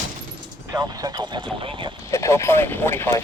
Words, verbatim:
South Central Pennsylvania until five forty-five